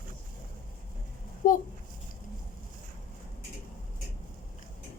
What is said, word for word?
Whoa.